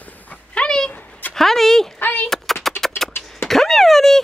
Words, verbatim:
Honey! Honey! Honey! Come here, honey!